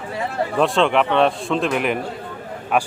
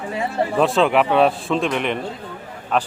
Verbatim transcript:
দর্শক, আপনারা শুনতে পেলেন